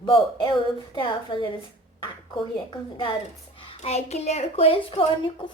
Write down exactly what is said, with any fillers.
Bom, eu estava fazendo a corrida com os garotos. Aí aquele arco-íris cônico